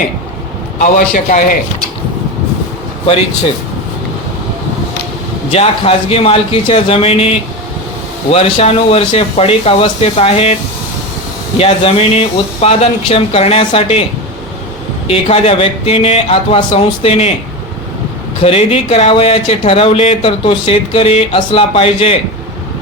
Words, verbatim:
आवश्यक आहे. परिच्छेद. ज्या खाजगी मालकीच्या जमिनी वर्षानुवर्षे पडीक अवस्थेत आहेत, या जमिनी उत्पादनक्षम करण्यासाठी एखाद्या व्यक्तीने अथवा संस्थेने खरेदी करावयाचे ठरवले तर तो शेतकरी असला पाहिजे.